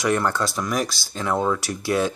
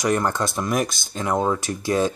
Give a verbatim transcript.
show you my custom mix in order to get